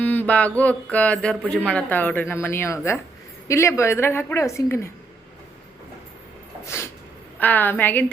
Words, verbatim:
ಬಾಗು ಅಕ್ಕ ದೇವ್ರ ಪೂಜೆ ಮಾಡತ್ತಾವ ನೋಡ್ರಿ ನಮ್ಮ ಮನೆಯೊಳಗ. ಇಲ್ಲೇ ಬ ಇದ್ರಾಗ ಹಾಕ್ಬಿಡವ ಸಿಂಕ್ನೆ. ಆ ಮ್ಯಾಗಿನ